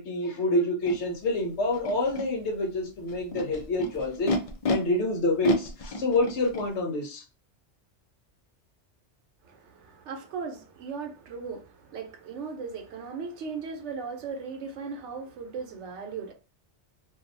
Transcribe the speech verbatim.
food educations will empower all the individuals to make their healthier choices and reduce the weights. So, what's your point on this? Of course, you're true. Like, you know, these economic changes will also redefine how food is valued.